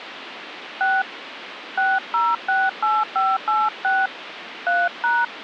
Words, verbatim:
(no speech)